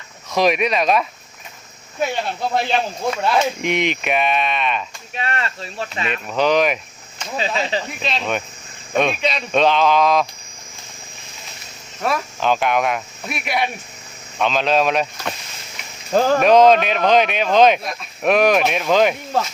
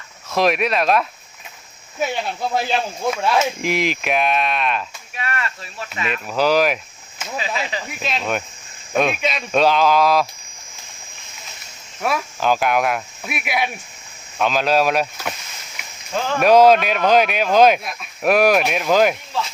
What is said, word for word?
เคยได้หรอก็เคยอย่างก็พยายามผมพูดมาได้อีกาอีกาเคยหมดเน็ตเฮ้ยพี่แกนเออเออเอาเอาเอากาวกาวพี่แกนเอามาเลยมาเลยโดเน็ตเฮ้ยเน็ตเฮ้ยเออเน็ตเฮ้ย